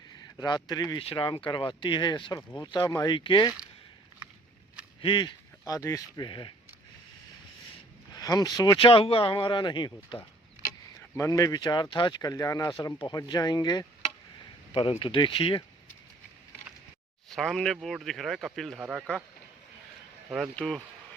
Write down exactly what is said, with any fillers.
रात्रि विश्राम करवाती है। ये सब होता माई के ही आदेश पे है। हम सोचा हुआ हमारा नहीं होता। मन में विचार था आज कल्याण आश्रम पहुंच जाएंगे, परंतु देखिए सामने बोर्ड दिख रहा है कपिल धारा का, परंतु